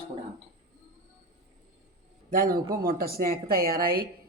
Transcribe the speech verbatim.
ചൂടാവട്ടെ. ഇതാ നോക്കൂ, മുട്ട സ്നാക്ക് തയ്യാറായി.